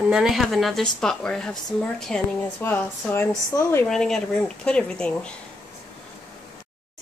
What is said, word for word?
And then I have another spot where I have some more canning as well. So I'm slowly running out of room to put everything.